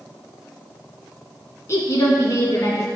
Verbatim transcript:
If you don't behave dramatically,